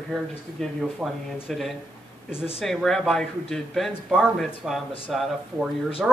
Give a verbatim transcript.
Here, just to give you a funny incident, is the same rabbi who did Ben's bar mitzvah on Masada four years earlier.